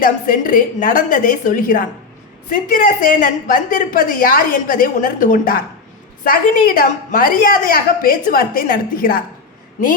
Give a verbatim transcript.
சென்று நடந்ததை சொல்கிறான். சித்திரசேனன் வந்திருப்பது யார் என்பதை உணர்ந்து கொண்டார். சகுனியிடம் மரியாதையாக பேச்சுவார்த்தை நடத்துகிறார்.